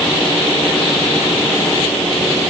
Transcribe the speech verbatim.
(no speech)